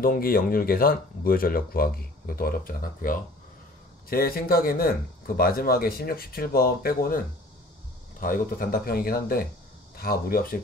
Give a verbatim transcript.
운동기 역률 계산, 무효전력 구하기. 이것도 어렵지 않았고요. 제 생각에는 그 마지막에 십육, 십칠 번 빼고는 다 이것도 단답형이긴 한데 다 무리 없이